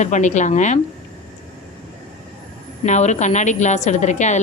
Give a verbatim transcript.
பண்ணிக்கலாங்க. நான் ஒரு கண்ணாடி கிளாஸ் எடுத்திருக்கேன். அதில்